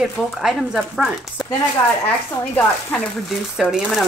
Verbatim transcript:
Get bulk items up front. So then I got accidentally got kind of reduced sodium, and I